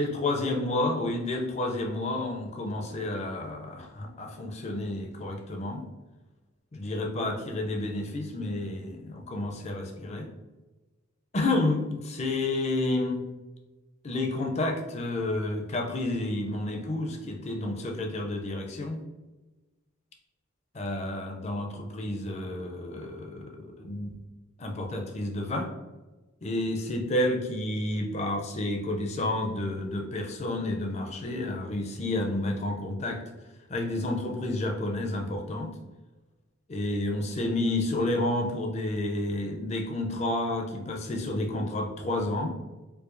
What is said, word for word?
Dès le troisième mois, oui, dès le troisième mois, on commençait à, à fonctionner correctement. Je ne dirais pas à tirer des bénéfices, mais on commençait à respirer. C'est les contacts euh, qu'a pris mon épouse, qui était donc secrétaire de direction euh, dans l'entreprise euh, importatrice de vin. Et c'est elle qui, par ses connaissances de, de personnes et de marché, a réussi à nous mettre en contact avec des entreprises japonaises importantes. Et on s'est mis sur les rangs pour des, des contrats qui passaient sur des contrats de trois ans.